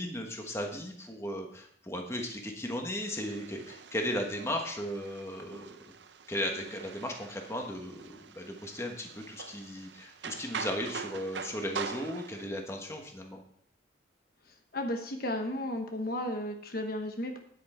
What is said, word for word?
sur sa vie pour, heu, pour un peu expliquer qui l'on est? C'est que quelle est la démarche, heu, quelle est la quelle est la démarche concrètement de, bah, de poster un petit peu tout ce qui tout ce qui nous arrive sur, heu, sur les réseaux? Quelle est l'intention finalement? Ah bah si carrément, hein, pour moi, heu, tu l'as bien résumé.